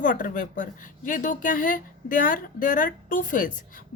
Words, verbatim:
water vapor. ये दो क्या है? They are there are two phase.